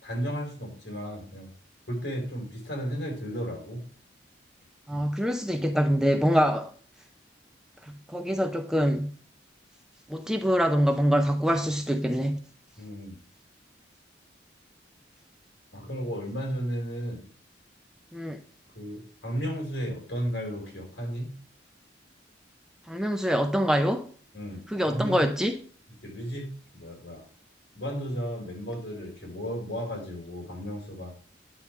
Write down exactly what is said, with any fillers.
단정할 수는 없지만 그냥 볼 때 좀 비슷하다는 생각이 들더라고. 아, 그럴 수도 있겠다. 근데 뭔가 거기서 조금 모티브라던가 뭔가를 갖고 갔을 수도 있겠네. 음. 아, 그리고 얼마 전에는 음, 그 박명수의 어떤 가요 기억하니? 박명수의 어떤가요? 응. 그게 어떤 박명 거였지? 이렇게 뮤직 뭐야 뭐야 무한도전 멤버들을 이렇게 모아 모아가지고 박명수가